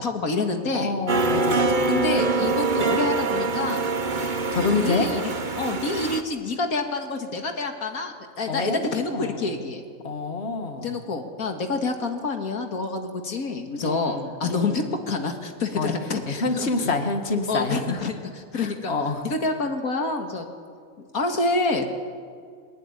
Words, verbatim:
하고 막 이랬는데 어. 근데 이거를 오래 하다 보니까 저는 이제 어, 네 일이지 네가 대학 가는 거지 내가 대학 가나? 나, 나 애들한테 대놓고 이렇게 얘기해. 어. 대놓고 야 내가 대학 가는 거 아니야 너가 가는 거지. 그래서 아 너무 팩폭하나 또 애들한테. 어, 현침살 현침살. 어, 그러니까, 그러니까 어. 네가 대학 가는 거야. 그래서 알아서 해.